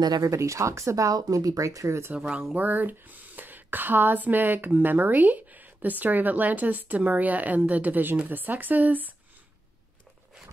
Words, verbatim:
that everybody talks about. Maybe breakthrough is the wrong word. Cosmic memory, the story of Atlantis, Lemuria, and the division of the sexes.